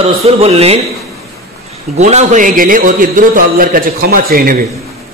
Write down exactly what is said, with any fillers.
রাসূল বললেন, গুনাহ হয়ে গেলে অতি দ্রুত আল্লাহর কাছে ক্ষমা চেয়ে নেবে।